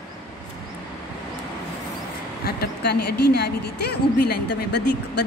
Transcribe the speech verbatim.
આ ટપકાની અડીને આવી રીતે ઊભી લાઈન તમે બધી